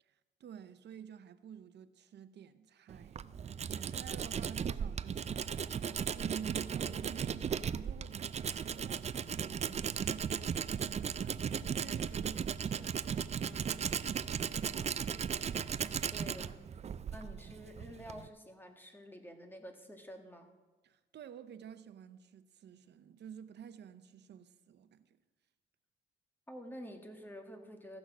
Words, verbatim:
对，所以就还不如就吃点菜。点菜的话，至少就是，嗯，可能就会觉得吃不到自己想要的东西，就会偏离自己想要的那个是，那你吃日料是喜欢吃里边的那个刺身吗？对，我比较喜欢吃刺身，就是不太喜欢吃寿司，我感觉。哦，那你就是会不会觉得